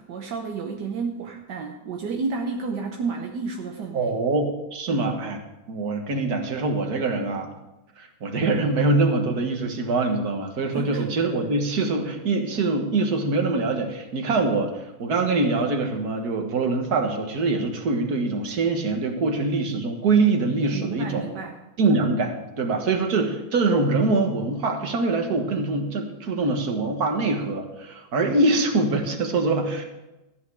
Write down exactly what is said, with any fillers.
我稍微有一点点寡淡，我觉得意大利更加充满了艺术的氛围。哦，是吗？哎，我跟你讲，其实我这个人啊，我这个人没有那么多的艺术细胞，你知道吗？所以说就是，其实我对艺术艺艺术艺术是没有那么了解。你看我，我刚刚跟你聊这个什么，就佛罗伦萨的时候，其实也是出于对一种先贤对过去历史这种瑰丽的历史的明白一种明白。敬仰感，对吧？所以说这这种人文文化，就相对来说我更重这注重的是文化内核，而艺术本身，说实话。